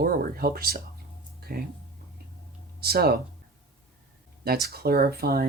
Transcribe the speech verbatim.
forward, help yourself, okay? So that's clarifying